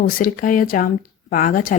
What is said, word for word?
ఉసిరికాయ జామ్ బాగా చల్ల